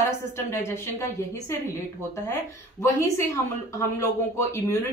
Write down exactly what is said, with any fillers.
सारा system digestion का यहीं से रिलेट होता है, वहीं से हम हम लोगों को इम्यूनिटी